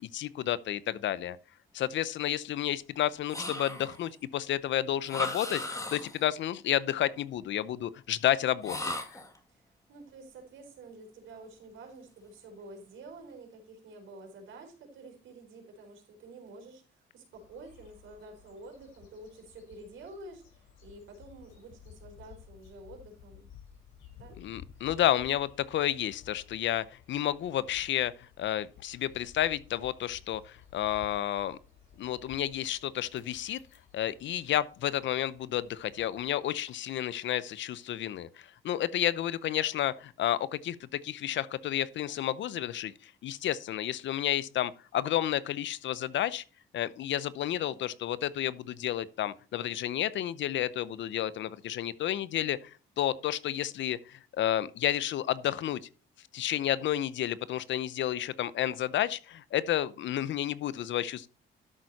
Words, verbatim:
идти куда-то и так далее. Соответственно, если у меня есть пятнадцать минут, чтобы отдохнуть, и после этого я должен работать, то эти пятнадцать минут я отдыхать не буду, я буду ждать работы. Ну, то есть, соответственно, для тебя очень важно, чтобы все было сделано, никаких не было задач, которые впереди, потому что ты не можешь успокоиться, наслаждаться отдыхом, ты лучше все переделаешь, и потом будешь наслаждаться уже отдыхом. Да? М, Ну да, у меня вот такое есть, то что я не могу вообще э, себе представить того, то что а, ну вот у меня есть что-то, что висит, э, и я в этот момент буду отдыхать. Я, у меня очень сильно начинается чувство вины. Ну, это я говорю, конечно, а, о каких-то таких вещах, которые я, в принципе, могу завершить. Естественно, если у меня есть там огромное количество задач, э, и я запланировал то, что вот эту я буду делать там на протяжении этой недели, эту я буду делать там на протяжении той недели, то то, что если э, я решил отдохнуть в течение одной недели, потому что я не сделал еще там N задач, это ну, меня не будет вызывать чувство